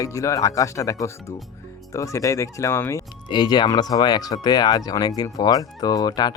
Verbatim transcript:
ছিল আর আকাশটা দেখো শুধু, তো সেটাই দেখছিলাম আমি। এই যে আমরা সবাই একসাথে আজ অনেক দিন পর, তো টাটা।